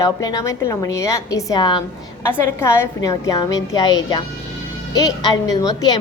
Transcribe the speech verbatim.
plenamente en la humanidad y se ha acercado definitivamente a ella. Y al mismo tiempo